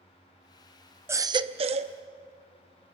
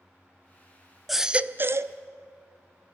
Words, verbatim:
(no speech)